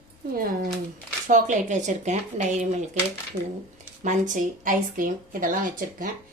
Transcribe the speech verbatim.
Chocolate வச்சுருக்கேன், diary milk, மஞ்சி, ice cream இதெல்லாம் வச்சுருக்கேன்.